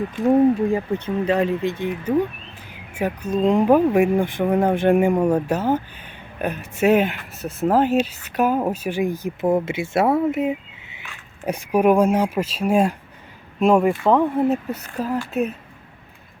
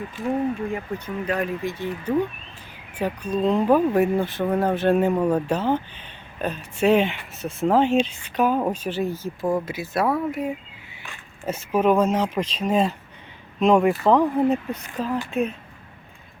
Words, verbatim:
Клумбу я потім далі відійду. Ця клумба, видно, що вона вже не молода. Це сосна гірська, ось уже її пообрізали. Скоро вона почне нові пагони пускати.